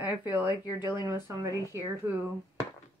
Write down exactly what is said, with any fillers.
I feel like you're dealing with somebody here who